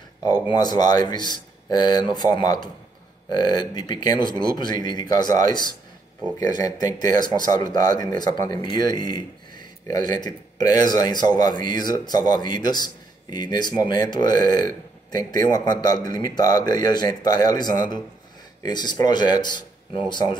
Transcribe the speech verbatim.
algumas lives é, no formato é, de pequenos grupos e de, de casais, porque a gente tem que ter responsabilidade nessa pandemia e a gente preza em salvar, visa, salvar vidas, e nesse momento é, tem que ter uma quantidade limitada, e a gente está realizando esses projetos no São João.